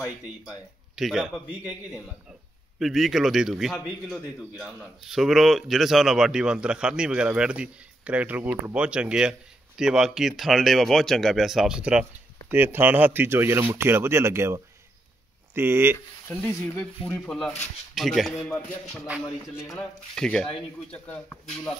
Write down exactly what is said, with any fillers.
पाई तेई पाए ठीक है ਆਪਾਂ बीस ਕਹਿ ਕੇ ਦੇਵਾਂਗੇ ਵੀ बीस ਕਿਲੋ ਦੇ ਦੂਗੀ ਹਾਂ बीस ਕਿਲੋ ਦੇ ਦੂਗੀ ਆਰਾਮ ਨਾਲ ਸੋ ਵੀਰੋ ਜਿਹੜੇ ਹਿਸਾਬ ਨਾਲ ਬਾਡੀ ਬੰਤਰਾ ਖੜਨੀ ਵਗੈਰਾ ਬੈਠਦੀ ਕਰੈਕਟਰ ਕੂਟਰ ਬਹੁਤ ਚੰਗੇ ਆ ਤੇ ਬਾਕੀ ਥਣ ਲੇਵਾ ਬਹੁਤ ਚੰਗਾ ਪਿਆ ਸਾਫ ਸੁਥਰਾ ਤੇ ਥਣ ਹਾਥੀ ਚੋਈ ਜਿਹੜਾ ਮੁੱਠੀ ਵਾਲਾ ਵਧੀਆ ਲੱਗਿਆ ਵਾ ਤੇ ਠੰਡੀ ਸੀਲ ਵੀ ਪੂਰੀ ਫੁੱਲਾ ਠੀਕ ਹੈ ਜਿਵੇਂ ਮਰਜ਼ੀ ਫੁੱਲਾ ਮਾਰੀ ਚੱਲੇ ਹਨਾ ਠੀਕ ਹੈ ਐ ਨਹੀਂ ਕੋਈ ਚੱਕਰ ਵੀ ਲੱਤ